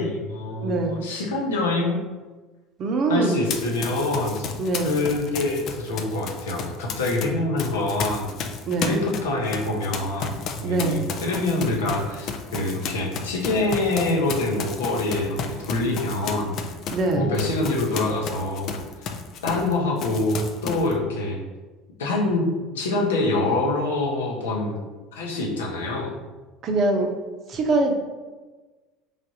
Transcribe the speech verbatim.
어 네. 시간 여행 할 수 음. 있으면 네. 그게 더 좋은 것 같아요. 갑자기 생각난 건 네. 해리포터에 보면 그 네. 헤르미온느가 그 이렇게 시계로 된 목걸이에 돌리면 뭐 몇 네. 시간 뒤로 돌아가서 다른 거 하고 또 이렇게 한 시간대에 여러 번 할 수 있잖아요. 그냥 시간이